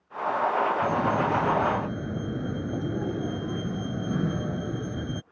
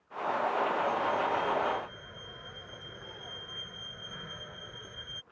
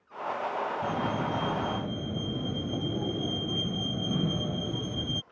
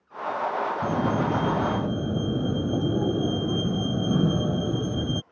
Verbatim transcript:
(no speech)